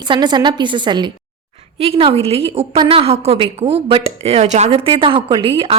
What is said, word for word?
ಸಣ್ಣ ಸಣ್ಣ ಪೀಸಸ್ ಅಲ್ಲಿ. ಈಗ ನಾವು ಇಲ್ಲಿ ಉಪ್ಪನ್ನ ಹಾಕೋಬೇಕು, ಬಟ್ ಜಾಗ್ರತೆಯಿಂದ ಹಾಕೊಳ್ಳಿ.